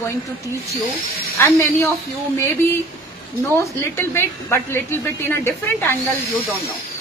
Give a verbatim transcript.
going to teach you, and many of you maybe know little bit, but little bit in a different angle you don't know.